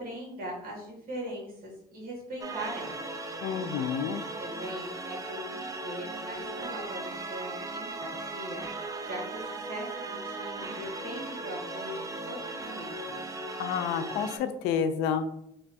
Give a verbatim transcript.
aprenda as diferenças e respeitar elas. Uhum. Também é construir mais colaboração e empatia, já que o sucesso do time depende do apoio de todos juntos. Ah, com certeza.